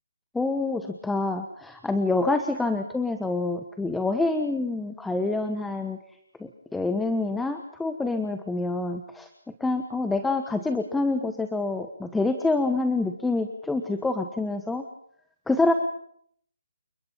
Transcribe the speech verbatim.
오, 좋다. 아니, 여가 시간을 통해서 그 여행 관련한 그 예능이나 프로그램을 보면 약간, 어, 내가 가지 못하는 곳에서 뭐 대리 체험하는 느낌이 좀 들 것 같으면서 그 사람